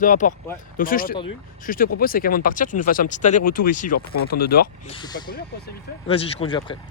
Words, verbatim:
de rapport. Ouais, donc ce que, je te, ce que je te propose, c'est qu'avant de partir, tu nous fasses un petit aller-retour ici, genre pour qu'on entende dehors. Mais je peux pas conduire, quoi, c'est vite fait. Vas-y, je conduis après.